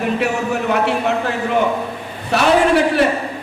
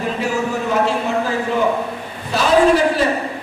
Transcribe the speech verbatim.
ಗಂಟೆವರೆಗೂ ವಾಕಿಂಗ್ ಮಾಡ್ತಾ ಇದ್ರು, ಸಾವಿರ ಗಟ್ಟಲೆ